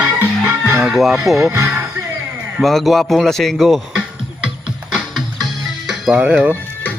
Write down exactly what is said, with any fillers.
Mga gwapo, oh. Mga gwapong lasenggo. Pare, oh.